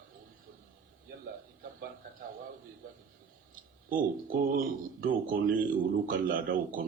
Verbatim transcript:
o ko dɔw kɔni olu ka laadaw kɔnɔ